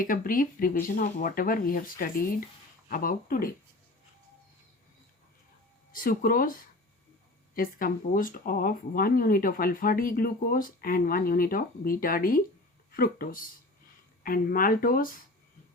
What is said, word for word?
Take a brief revision of whatever we have studied about today. Sucrose is composed of one unit of alpha D glucose and one unit of beta D fructose, and maltose